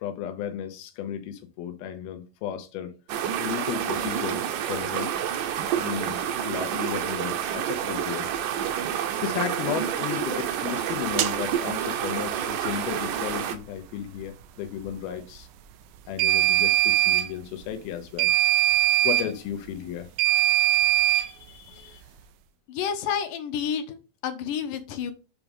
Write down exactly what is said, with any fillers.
proper awareness, community support, and you know, faster legal procedures can help in largely in asset control. This act not only protects industry demand but also promotes gender equality. I feel here the human rights and you know the justice in Indian society as well. What else you feel here? Yes, I indeed agree with you.